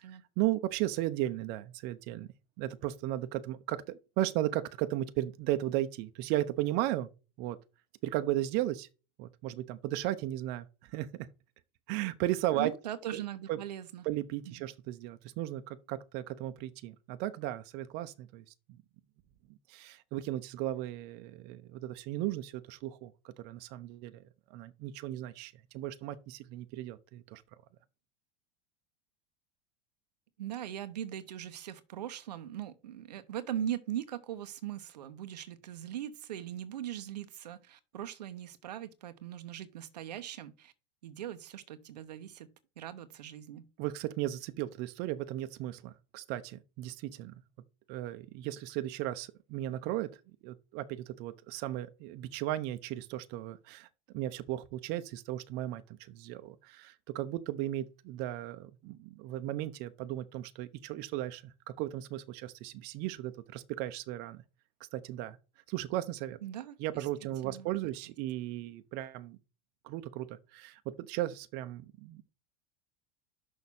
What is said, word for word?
Ну, вообще совет дельный, да, совет дельный. Это просто надо к этому как-то, понимаешь, надо как-то к этому теперь до этого дойти. То есть я это понимаю, вот, теперь как бы это сделать? Вот, может быть, там подышать, я не знаю, Ну порисовать, да, тоже иногда по полезно. полепить, еще что-то сделать. То есть нужно как как-то к этому прийти. А так, да, совет классный, то есть выкинуть из головы э, вот это все не нужно, всю эту шелуху, которая на самом деле, она ничего не значащая. Тем более, что мать действительно не переделать, ты тоже права, да. Да, и обиды эти уже все в прошлом. Ну, м, э, в этом нет никакого смысла. Будешь ли ты злиться или не будешь злиться, прошлое не исправить, поэтому нужно жить настоящим и делать все, что от тебя зависит, и радоваться жизни. Вот, кстати, меня зацепила эта история, в этом нет смысла. Кстати, действительно, вот, э, если в следующий раз меня накроет, и вот опять вот это вот самое э, бичевание через то, что у меня все плохо получается из-за того, что моя мать там что то сделала, то как будто бы имеет, да, м, в моменте подумать о том, что и чё и что дальше? Какой в этом смысл? Вот щас ты себе сидишь, вот это вот распекаешь свои раны. Кстати, да. Слушай, классный совет. Да, Я, пожалуй, этим действительно. воспользуюсь, и прям круто круто. Вот сейчас прям